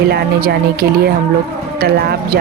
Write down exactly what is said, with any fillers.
लाने जाने के लिए हम लोग तालाब